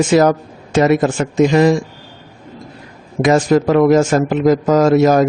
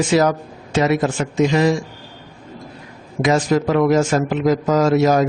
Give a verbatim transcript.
से आप तैयारी कर सकते हैं। गैस पेपर हो गया, सैंपल पेपर या